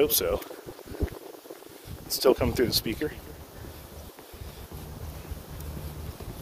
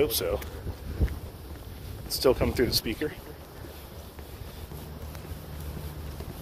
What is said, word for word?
Hope so. It's still coming through the speaker.